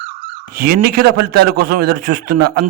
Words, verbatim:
ఎన్నికల ఫలితాల కోసం ఎదురు చూస్తున్న